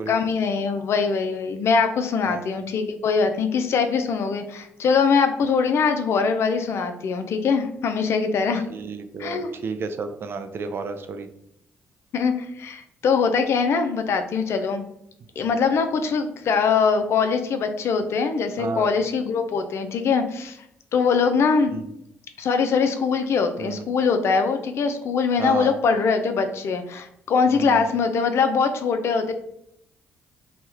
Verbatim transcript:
कमी नहीं है, वही वही वही मैं आपको हाँ। सुनाती हूँ, ठीक है, कोई बात नहीं, किस टाइप की सुनोगे? चलो मैं आपको थोड़ी ना आज हॉरर वाली सुनाती हूँ, ठीक है, हमेशा की तरह। ठीक है ठीक है, चल सुना दे तेरी हॉरर स्टोरी। तो होता क्या है ना, बताती हूँ चलो। ये मतलब ना कुछ कॉलेज के बच्चे होते हैं, जैसे हाँ। कॉलेज के ग्रुप होते हैं, ठीक है। तो वो लोग ना, हम्म, सॉरी सॉरी, स्कूल के होते हैं, हम्म, स्कूल होता है वो, ठीक है, स्कूल में ना वो लोग हाँ। पढ़ रहे होते हैं बच्चे। कौन सी हम्म, क्लास में होते हैं, मतलब बहुत छोटे होते हैं,